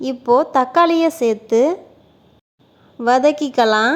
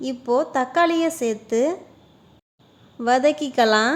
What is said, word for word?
இப்போது தக்காளியை சேர்த்து வதக்கிக்கலாம்.